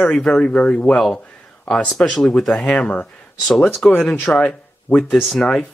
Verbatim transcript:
very, very, very well, uh, especially with the hammer. So let's go ahead and try with this knife.